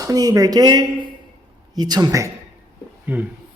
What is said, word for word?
천이백에 이천백. 음.